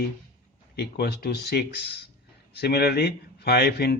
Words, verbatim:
equals to six. Similarly, five into